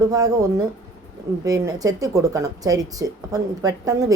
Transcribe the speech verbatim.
ഭാഗം ഒന്ന് പിന്നെ ചെത്തി കൊടുക്കണം ചരിച്ച്, അപ്പം പെട്ടെന്ന്